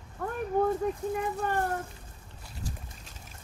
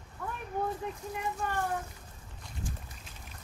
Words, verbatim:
Ay buradakine bak.